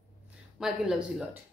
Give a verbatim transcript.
Markin loves you a lot.